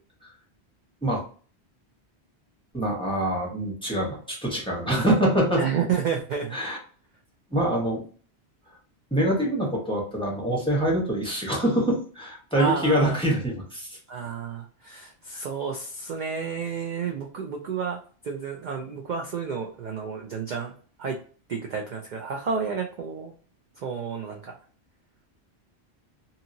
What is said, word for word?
まあ、な、あー、うん違うな。ちょっと違うな。まあ、あの、ネガティブなことあったら、あの、温泉入るといいっすよ。だいぶ気が楽になります。ああ、そうっすね。僕、僕は全然、あ、僕はそういうの、あの、じゃんじゃん入っていくタイプなんですけど、母親がこう、そのなんか、